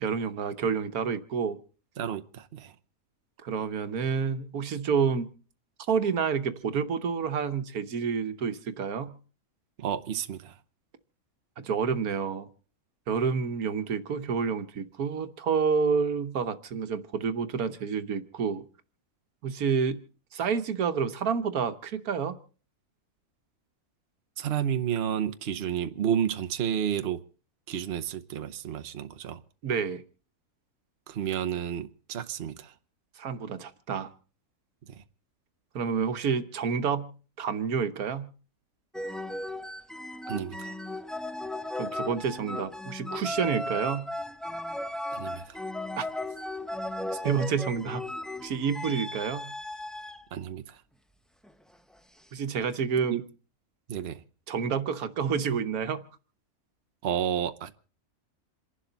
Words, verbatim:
여름용과 겨울용이 따로 있고 따로 있다. 네. 그러면은 혹시 좀 털이나 이렇게 보들보들한 재질도 있을까요? 어, 있습니다. 아주 어렵네요. 여름용도 있고 겨울용도 있고 털과 같은 거 좀 보들보들한 재질도 있고 혹시 사이즈가 그럼 사람보다 클까요? 사람이면 기준이 몸 전체로 기준했을 때 말씀하시는 거죠. 네, 금연은 작습니다. 사람보다 작다. 네. 그러면 혹시 정답 담요일까요? 아닙니다. 그럼 두 번째 정답 혹시 쿠션일까요? 아닙니다. 세 번째 정답 혹시 이불일까요? 아닙니다. 혹시 제가 지금 네네. 정답과 가까워지고 있나요? 어, 아,